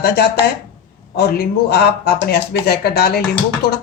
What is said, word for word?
चाहता है। और नींबू आप अपने हंस में जाकर डालें, नींबू थोड़ा